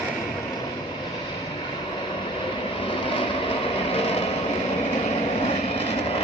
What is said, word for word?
(no speech)